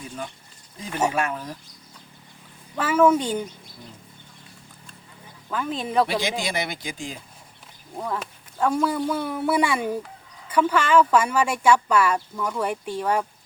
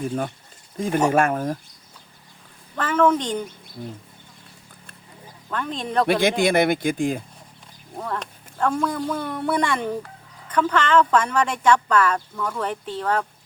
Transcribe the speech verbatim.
ดินเนาะที่จะเป็นเหล็กล่างเลยนะวางลงดินวางดินเราไม่เกตีอะไรไม่เกตีเอามือมือมือนั่นคำพาฝันว่าได้จับปลาหมอรวยตีว่า